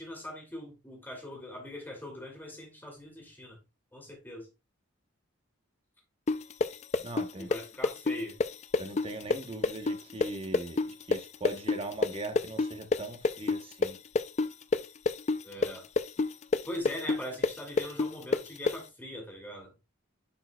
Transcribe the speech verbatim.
China sabem que o, o cachorro, a briga de cachorro grande vai ser entre Estados Unidos e China, com certeza. Não, tem... vai ficar feio. Eu não tenho nem dúvida de que, de que isso pode gerar uma guerra que não seja tão fria assim. É. Pois é, né? Parece que a gente tá vivendo um momento de guerra fria, tá ligado?